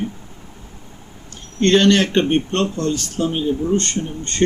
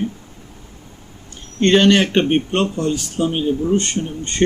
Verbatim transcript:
ইরানে একটা বিপ্লব হয়, ইসলামী রেভলিউশন, এবং